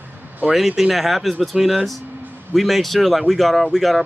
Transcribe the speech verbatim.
or anything that happens between us, we make sure like we got our we got our